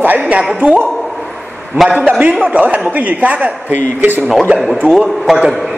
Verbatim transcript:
phải nhà của Chúa mà chúng ta biến nó trở thành một cái gì khác á, thì cái sự nổi giận của Chúa coi chừng.